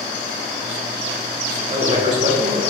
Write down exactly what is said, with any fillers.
Questa